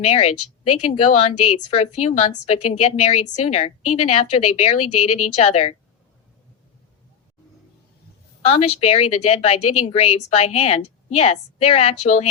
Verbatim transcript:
Marriage. They can go on dates for a few months but can get married sooner, even after they barely dated each other. Amish bury the dead by digging graves by hand. Yes, they're actual